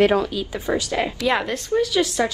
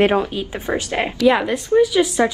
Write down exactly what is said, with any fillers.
they don't eat the first day. But yeah, this was just such